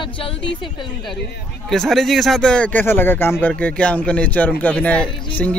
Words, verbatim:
जल्दी से फिल्म करूं। केसारी जी के साथ कैसा लगा काम करके? क्या उनका नेचर, उनका अभिनय, सिंगिंग